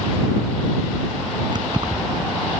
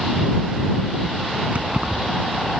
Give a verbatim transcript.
(no speech)